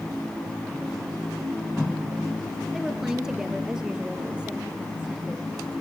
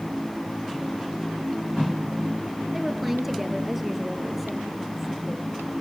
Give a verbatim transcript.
They were playing together as usual.